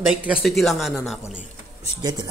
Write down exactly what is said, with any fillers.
Dahil kastoy tilanganan ako na eh. Sige,